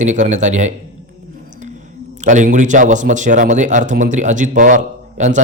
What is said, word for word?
त्यांनी करण्यात आली आहे. काल हिंगोलीच्या वसमत शहरामध्ये अर्थमंत्री अजित पवार यांचा